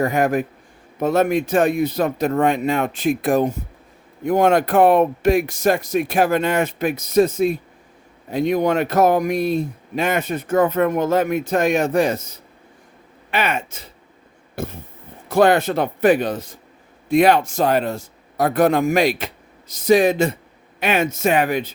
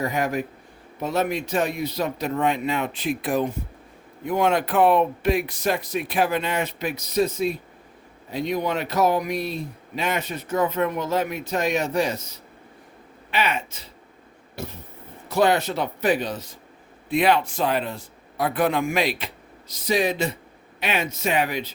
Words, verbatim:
Havoc. But let me tell you something right now, Chico. You want to call big sexy Kevin Nash big sissy, and you want to call me Nash's girlfriend? Well, let me tell you this. At Clash of the Figures, the Outsiders are gonna make Sid and Savage